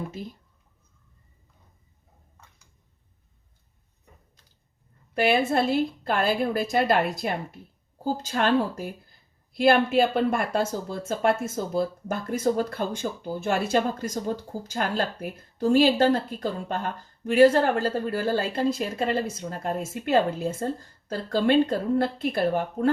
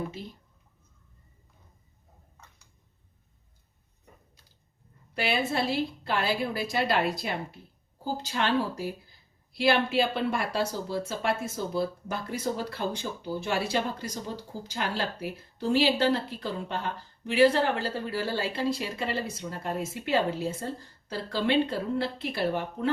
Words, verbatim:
तयार झाली काळ्या घेवड्याच्या डाळीची आमटी। खूप छान होते ही आमटी। आपण भातासोबत, चपातीसोबत, भाकरीसोबत खाऊ शकतो। ज्वारीच्या भाकरीसोबत खूप छान लागते। तुम्ही एकदा नक्की करून पहा। व्हिडिओ जर आवडला तर व्हिडिओला लाईक आणि शेअर करायला विसरू नका। रेसिपी आवडली असेल तर कमेंट करून नक्की कळवा। पुन्हा